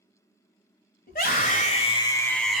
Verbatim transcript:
(no speech)